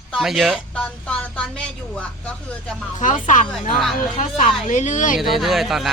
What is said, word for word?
ไม่เยอะตอนตอนตอนแม่อยู่อ่ะก็คือจะเหมาเขาสั่งเนาะเขาสั่งเรื่อยๆเรื่อยๆตอนนั้น